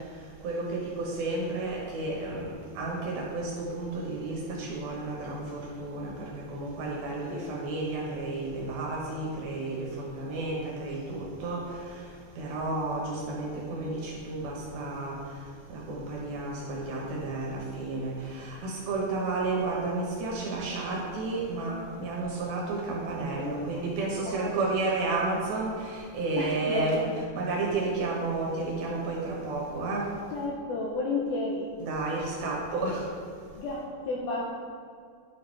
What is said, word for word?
Quello che dico sempre è che anche da questo punto di vista ci vuole una gran fortuna, perché comunque a livello di famiglia crei le basi, crei le fondamenta, crei tutto, però giustamente come dici tu basta la compagnia sbagliata ed è la fine. Ascolta Vale, guarda, mi spiace lasciarti, ma mi hanno suonato il campanello, quindi penso sia il corriere Amazon e magari ti richiamo, ti richiamo poi tra poco, eh? Certo, volentieri. Dai, scappo. Grazie, Paolo.